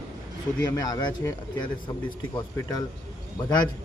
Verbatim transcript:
સુધી અમે આવ્યા છે. અત્યારે સબ ડિસ્ટ્રિક્ટ હોસ્પિટલ બધા જ